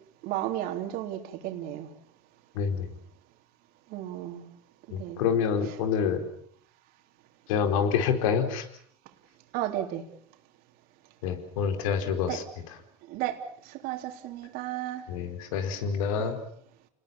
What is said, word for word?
마음이 안정이 되겠네요. 네네. 어, 네. 그러면 오늘 대화 마무리할까요? 아, 네네. 네, 오늘 대화 즐거웠습니다. 네, 네, 수고하셨습니다. 네, 수고하셨습니다.